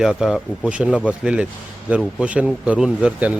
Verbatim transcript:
आता उपोषणला बसलेले जर उपोषण करून जर त्यांना